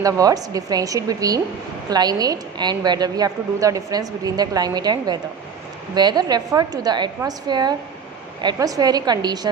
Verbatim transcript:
the words differentiate between climate and weather. We have to do the difference between the climate and weather. Weather refer to the atmosphere atmospheric conditions